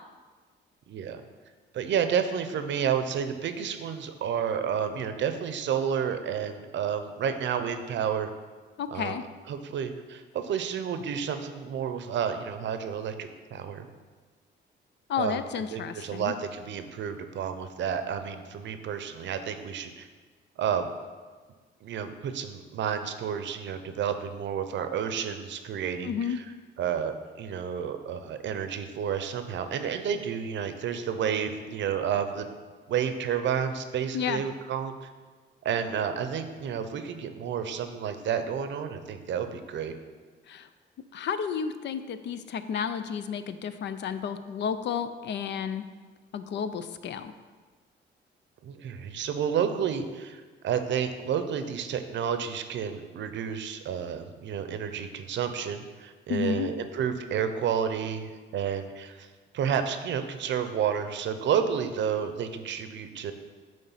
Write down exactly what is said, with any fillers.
Yeah. But yeah, definitely for me, I would say the biggest ones are, um, you know, definitely solar and um, right now wind power. Um, Okay. hopefully, hopefully soon we'll do something more with, uh, you know, hydroelectric power. Oh, Um, that's I think there's a interesting. lot that can be improved upon with that. I mean, for me personally, I think we should, um, you know, put some minds towards, you know, developing more with our oceans, creating Mhm. uh, you know, uh, energy for us somehow. And and they do, you know, like there's the wave, you know, uh, the wave turbines, basically Yeah. they would call them. And uh, I think, you know, if we could get more of something like that going on, I think that would be great. How do you think that these technologies make a difference on both local and a global scale? Okay. So, well, locally, I think locally these technologies can reduce, uh, you know, energy consumption, uh, Mhm. improved air quality, and perhaps, you know, conserve water. So globally, though, they contribute to